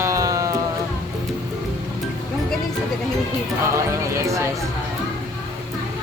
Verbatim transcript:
Uh, yung galing sa pinahinihiwa. Oo, yes, yes.